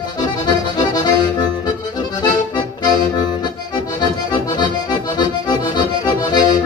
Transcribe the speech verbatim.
(no speech)